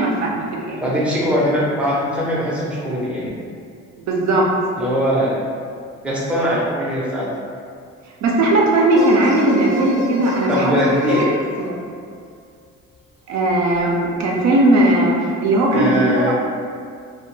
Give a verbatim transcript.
بعدين شيكو عندنا مع تمام بحس مش موجودين. بالظبط. اللي هو يصطنع الكوميديا بتاعته. بس احمد فهمي كان عامل فيلم كده على طب ايه؟ كان فيلم اللي هو كان